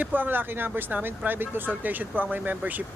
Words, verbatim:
Ito po ang lucky numbers namin. Private consultation po ang may membership